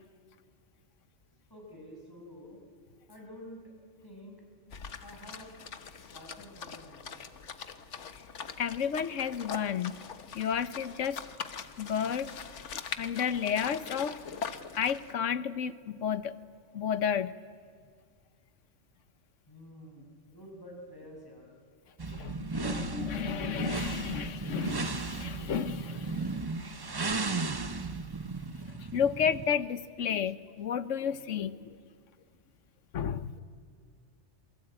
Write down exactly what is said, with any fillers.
Okay, so I don't think I have passing for Everyone has one. Yours is just buried under layers of I can't be bother- bothered. Hmm, truth but prayers, yeah. Look at that display. What do you see?